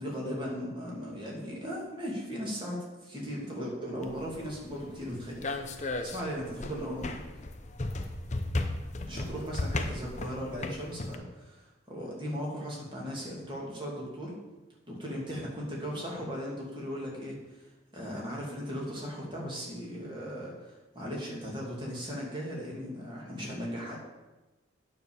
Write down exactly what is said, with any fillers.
غالبا يعني آه ماشي في ناس ساعات كتير بتقدر تدخل أول مرة وفي ناس برضه كتير بتخيل downstairs اسمع يعني أنت تدخل أول مرة مش هتروح مثلا حتة زي القاهرة ولا أي شيء بس دي مواقف حصلت مع ناس يعني تقعد قصاد الدكتور الدكتور يمتحنك وأنت تجاوب صح وبعدين الدكتور يقول لك إيه آه أنا عارف إن أنت جاوبت صح وبتاع بس آه معلش أنت هتاخده تاني السنة الجاية لأن إحنا مش هننجحك